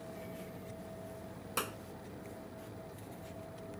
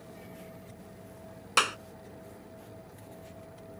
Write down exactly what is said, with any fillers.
(no speech)